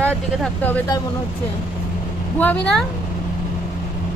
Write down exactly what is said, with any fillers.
জেগে থাকতে হবে তাই মনে হচ্ছে। ঘুমাবি না?